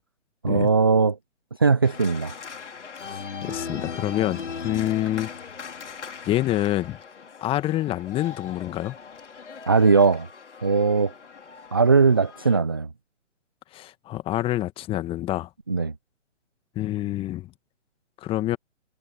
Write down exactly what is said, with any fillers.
네. 어 생각했습니다. 알겠습니다. 그러면 음 얘는 알을 낳는 동물인가요? 알이요? 어 알을 낳진 않아요. 어, 알을 낳지는 않는다. 네. 음 그러면